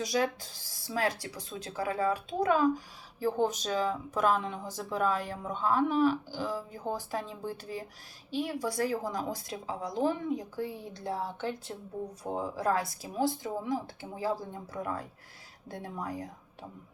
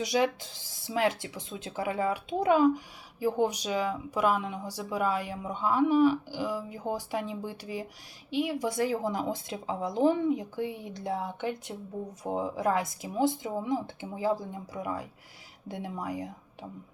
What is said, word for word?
Сюжет смерті, по суті, короля Артура. Його вже пораненого забирає Моргана в його останній битві і везе його на острів Авалон, який для кельтів був райським островом, ну, таким уявленням про рай, де немає там